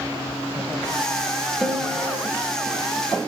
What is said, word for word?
(no speech)